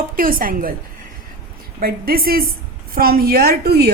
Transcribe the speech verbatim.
obtuse angle, but this is from here to here.